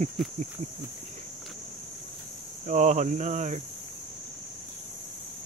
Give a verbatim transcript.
Oh no.